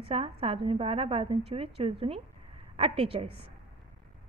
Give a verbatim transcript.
सहा, सहा दुनी बारा, बारा दुनी चोवीस, चोवीस दुनी अठ्ठेचाळीस.